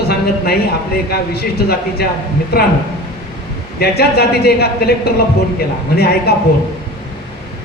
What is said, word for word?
सांगत नाही, आपले एका विशिष्ट जातीच्या मित्रानं त्याच्याच जातीच्या एका कलेक्टरला फोन केला, म्हणे ऐका फोन,